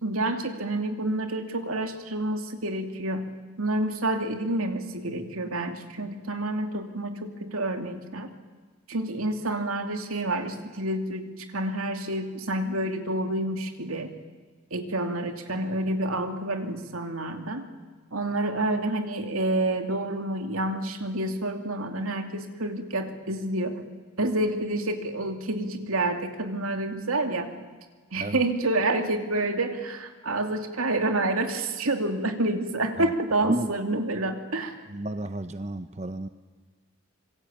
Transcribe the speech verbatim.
Gerçekten hani bunları çok araştırılması gerekiyor. Bunlara müsaade edilmemesi gerekiyor bence. Çünkü tamamen topluma çok kötü örnekler. Çünkü insanlarda şey var, işte televizyonda çıkan her şey sanki böyle doğruymuş gibi ekranlara çıkan öyle bir algı var insanlarda. Onları öyle hani e, doğru mu yanlış mı diye sorgulamadan herkes pür dikkat izliyor. Özellikle de işte o kediciklerde kadınlar da güzel ya. Evet. Çoğu erkek böyle ağzı açık hayran hayran istiyordu onlar ne güzel Yani danslarını falan. onlara harcanan paranın